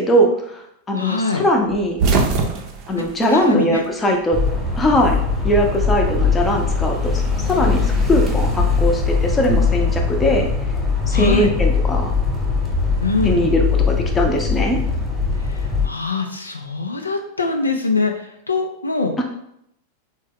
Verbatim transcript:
ど、あの、さはい。らに、あの、じゃらんの予約サイトはい、予約サイトのじゃらん使うと、さらにクーポン発行してて、それも先着でせんえんはい。券とか手に入うん。れることができたんですね。ああ、そうだったんですね。と、もうあ